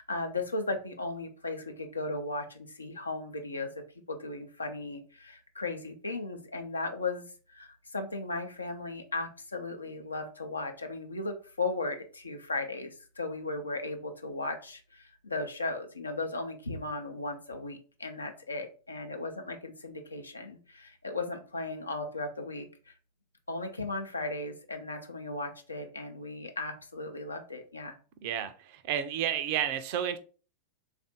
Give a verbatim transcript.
Uh, this was like the only place we could go to watch and see home videos of people doing funny, crazy things. And that was something my family absolutely loved to watch. I mean, we look forward to Fridays so we were, were able to watch those shows. You know, those only came on once a week and that's it. And it wasn't like in syndication, it wasn't playing all throughout the week. Only came on Fridays, and that's when we watched it, and we absolutely loved it. Yeah. Yeah, and yeah, yeah, and it's so